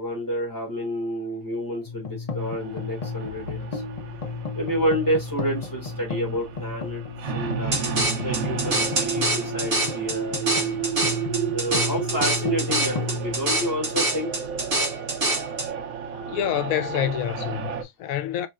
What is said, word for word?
Wonder how many humans will discover in the next hundred years. Maybe one day students will study about planets and uh, when humans live besides the Earth. Uh, how fascinating that would be! Don't you also think? Yeah, that's right, Yasin. And uh,